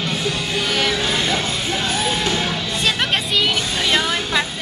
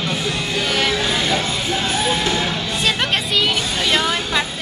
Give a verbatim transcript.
Eh, siento que sí influyó en parte